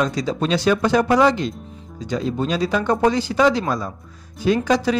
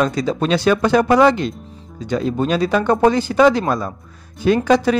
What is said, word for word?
tidak punya siapa-siapa lagi sejak ibunya ditangkap polisi tadi malam. Singkat cerita,